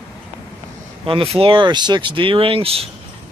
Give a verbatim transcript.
On the floor are six D-rings.